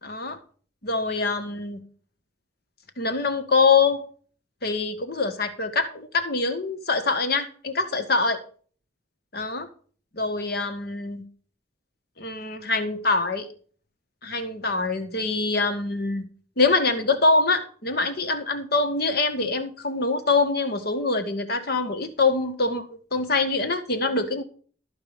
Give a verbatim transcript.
Đó. Rồi um, nấm đông cô thì cũng rửa sạch rồi cắt cắt miếng sợi sợi nha, anh cắt sợi sợi. Đó. Rồi um, um, hành tỏi, hành tỏi thì um, nếu mà nhà mình có tôm á, nếu mà anh thích ăn ăn tôm như em thì em không nấu tôm, nhưng một số người thì người ta cho một ít tôm tôm tôm xay nhuyễn á, thì nó được cái